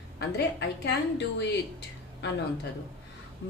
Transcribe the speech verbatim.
ಅಂದರೆ I can do it ಅನ್ನೋವಂಥದ್ದು.